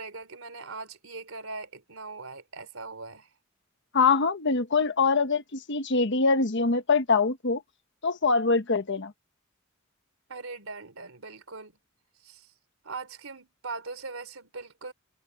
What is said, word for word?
रहेगा कि मैंने आज ये करा है, इतना हुआ है, ऐसा हुआ है। हाँ हाँ बिल्कुल, और अगर किसी जेडी या रिज्यूमे पर डाउट हो तो फॉरवर्ड कर देना। अरे डन डन बिल्कुल। आज की बातों से वैसे बिल्कुल